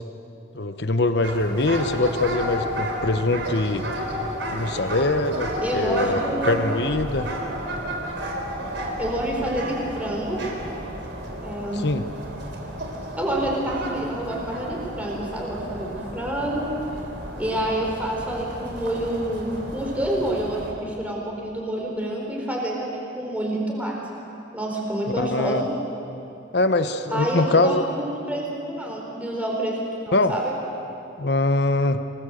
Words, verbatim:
aquele molho mais vermelho, você gosta de fazer mais com presunto e mussarela, é, carne moída. Eu gosto de fazer de frango. É, Sim. Eu gosto de carne, eu gosto de fazer de frango, sabe? Eu gosto de fazer de frango. E aí eu faço ali com molho, os dois molhos. Eu gosto de misturar um pouquinho do molho branco e fazer também com molho de tomate. Nossa, ficou muito gostoso. É, mas aí no caso... Não, não usar o preço, não, não, sabe? Hum...